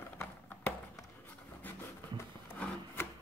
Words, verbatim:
(no speech)